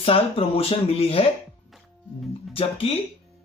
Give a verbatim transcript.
साल प्रमोशन मिली है, जबकि